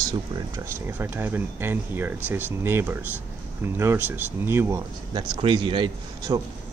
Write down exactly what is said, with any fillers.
super interesting. If I type in N here, it says neighbors, nurses, newborns. That's crazy, right? So